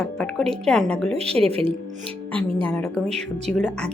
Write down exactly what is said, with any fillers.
চটপট করে রান্নাগুলো সেরে ফেলি। আমি নানা রকমের সবজিগুলো আগে